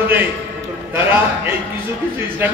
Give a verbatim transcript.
তারা এই কিছু কিছু ইসলাম